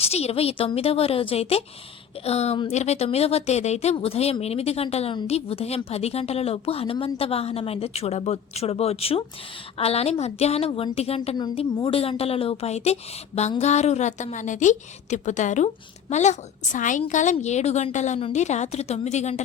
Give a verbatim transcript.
Next ఇరవై తొమ్మిదవ రోజు అయితే ఇరవై తొమ్మిదవ తేదీ అయితే ఉదయం ఎనిమిది గంటల నుండి ఉదయం పది గంటల లోపు హనుమంత వాహనం అయితే చూడబో చూడబోవచ్చు అలానే మధ్యాహ్నం ఒంటి గంట నుండి మూడు గంటల లోపు అయితే బంగారు రథం అనేది తిప్పుతారు. మళ్ళీ సాయంకాలం ఏడు గంటల నుండి రాత్రి తొమ్మిది గంటల